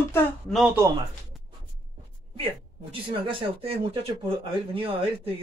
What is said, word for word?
No todo mal. Bien, muchísimas gracias a ustedes, muchachos, por haber venido a ver este video.